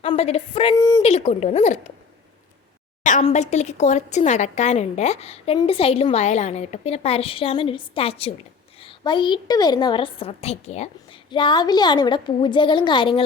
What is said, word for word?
അമ്പലത്തിൻ്റെ ഫ്രണ്ടിൽ കൊണ്ടുവന്ന് നിർത്തും. അമ്പലത്തിലേക്ക് കുറച്ച് നടക്കാനുണ്ട്. രണ്ട് സൈഡിലും വയലാണ് കേട്ടോ. പിന്നെ പരശുരാമൻ ഒരു സ്റ്റാച്ചു ഉണ്ട്. വൈകിട്ട് വരുന്നവരുടെ ശ്രദ്ധയ്ക്ക് രാവിലെയാണ് ഇവിടെ പൂജകളും കാര്യങ്ങളും